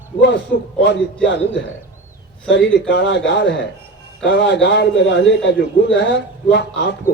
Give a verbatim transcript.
वह सुख और नित्यानंद है। शरीर कारागार है, कारागार में रहने का जो गुण है वह आपको